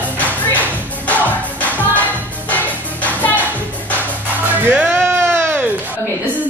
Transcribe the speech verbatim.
Yes! Okay, this is